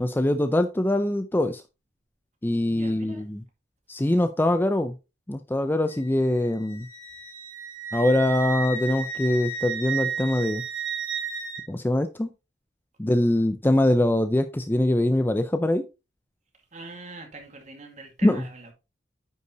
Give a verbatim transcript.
Nos salió total, total, todo eso. Ya, mira. Y sí, no estaba caro, no estaba caro, así que mm, ahora tenemos que estar viendo el tema de, ¿cómo se llama esto? Del tema de los días que se tiene que pedir mi pareja para ir. Ah, están coordinando el tema. No. la-